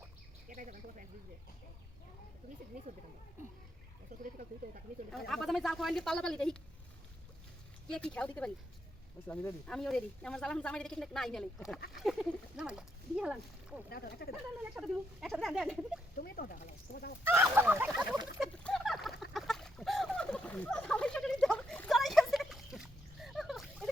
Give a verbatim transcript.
আপা আমি জাল খাওয়াই পাল্লা পাল্লি দেখি কে কি খেয়াও দিতে পারি আমিও রেডি আমার জাল জামাই দেখি নাই গেলে জামাই দিয়ে হলাম ও দাও একসাথে একসাথে দিব একসাথে দেন দেন তুমি তো দাও তুমি দাও আমি সাথে দাও জড়াই গেছে